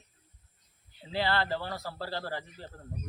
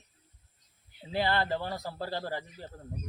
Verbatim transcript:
અને આ દવાનો સંપર્ક આ તો રાજેશભાઈ આપણે